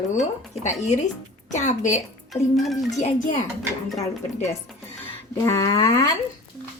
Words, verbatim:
Lalu kita iris cabai lima biji aja, jangan terlalu pedas. Dan